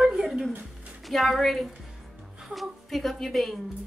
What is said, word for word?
You had to do. Y'all ready? Pick up your beans.